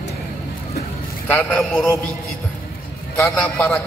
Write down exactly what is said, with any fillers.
karena murabi kita, karena para